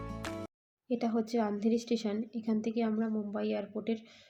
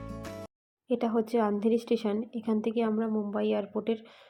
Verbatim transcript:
এটা হচ্ছে আন্ধেরি স্টেশন। এখান থেকে আমরা মুম্বাই এয়ারপোর্টের